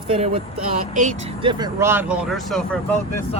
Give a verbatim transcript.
Fitted with uh, eight different rod holders. So for a boat this size,